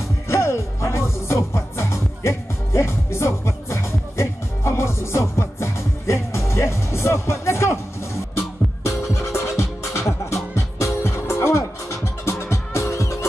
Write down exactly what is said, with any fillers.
Let's go.